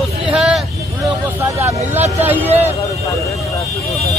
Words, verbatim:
दोषी है, उन लोगों को सजा मिलना चाहिए।